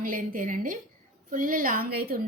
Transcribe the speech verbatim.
length ఏనండి, full long అయితే